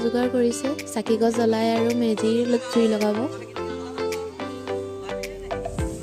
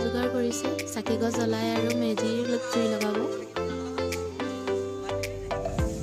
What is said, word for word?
যোগাৰ কৰিছে চাকি গছ জ্বলাই আৰু মেজি জুই লগাব